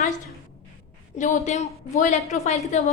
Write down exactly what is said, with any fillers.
जो होते हैं वो इलेक्ट्रोफाइल की तरह